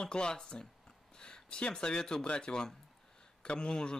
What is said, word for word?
Он классный. Всем советую брать его, кому нужен